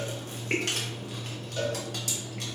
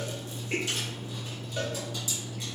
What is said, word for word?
(no speech)